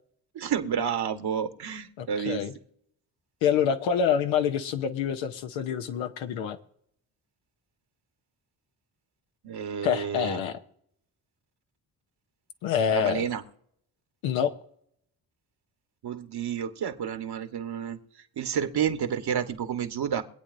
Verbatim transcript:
Bravo, Ok. bravissimo. E allora, qual è l'animale che sopravvive senza salire sull'arca di Noè? Eh, Eh, eh, la eh, balena. no, Oddio, chi è quell'animale che non è... Il serpente perché era tipo come Giuda.